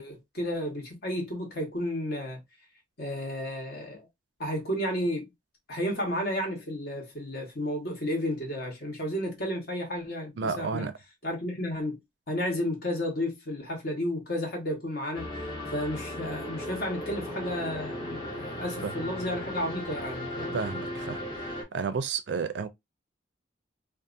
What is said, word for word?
كده بنشوف أي topic هيكون آآ هيكون يعني هينفع معانا يعني في ال في ال في الموضوع في الevent ده، عشان مش عاوزين نتكلم في أي حاجة يعني، ما مثلًا هو إحنا أنا أنت عارف إن إحنا هن هنعزم كذا ضيف في الحفلة دي وكذا حد هيكون معانا، فمش مش هينفع نتكلم في حاجة آسف في فاهمك. اللفظ يعني حاجة عبيطة يعني، فاهم؟ فاهمك، فاهمك. أنا بُص آآ